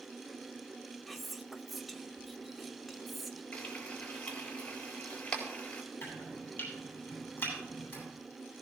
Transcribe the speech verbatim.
as sequins do in Linden's snicker.